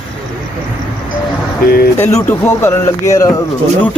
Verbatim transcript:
ਤੇ ਲੁੱਟ ਖੋਹ ਕਰਨ ਲੱਗੇ ਲੁੱਟ